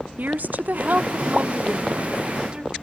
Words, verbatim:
Here's to the health of lovely women.